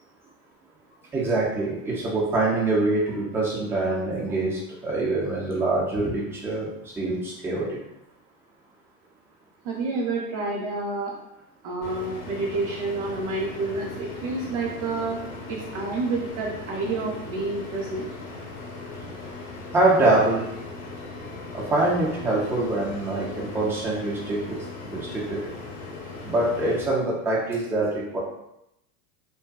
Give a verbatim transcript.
Exactly. It's about finding a way to be present and engaged, uh, even when the larger picture seems chaotic. Have you ever tried a, uh meditation or mindfulness? It feels like uh, it's aligned with that idea of being present. I've dabbled. I find it helpful when I can constantly stick with stick with it. But it's another practice that requires